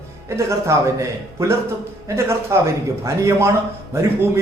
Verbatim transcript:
എൻ്റെ കർത്താവിനെ പുലർത്തും. എൻ്റെ കർത്താവ് എനിക്ക് പാനീയമാണ്. മരുഭൂമി